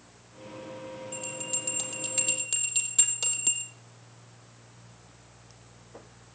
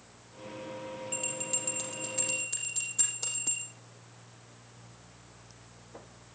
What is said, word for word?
(no speech)